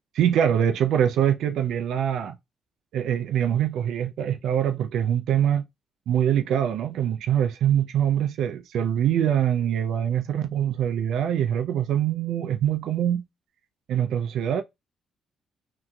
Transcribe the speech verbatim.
Sí, claro, de hecho por eso es que también la, eh, eh, digamos que escogí esta, esta obra porque es un tema muy delicado, ¿no? Que muchas veces muchos hombres se, se olvidan y evaden esa responsabilidad y es algo que pasa muy, es muy común en nuestra sociedad.